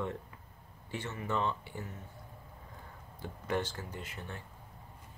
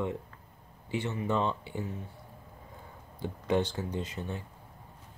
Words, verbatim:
but these are not in the best condition. I